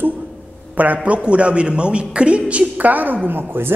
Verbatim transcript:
para procurar o irmão e criticar alguma coisa.